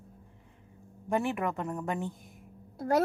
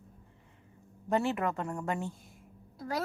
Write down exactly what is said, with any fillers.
பன்னி ட்ரா பண்ணுங்க. பன்னி